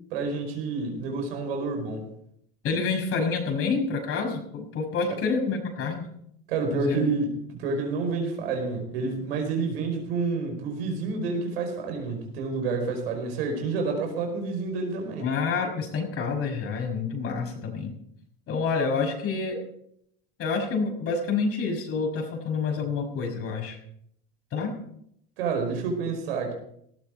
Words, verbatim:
para a gente negociar um valor bom. Ele vende farinha também, por acaso? O povo pode Ca- querer comer com a carne. Cara, o pior é que Inclusive. ele, o pior é que ele não vende farinha, ele, mas ele vende para um, pro vizinho dele que faz farinha, que tem um lugar que faz farinha certinho, já dá para falar com o vizinho dele também. Ah, porque está em casa já, é muito massa também. Então, olha, eu acho que eu acho que é basicamente isso. Ou tá faltando mais alguma coisa, eu acho. Tá? Cara, deixa eu pensar aqui.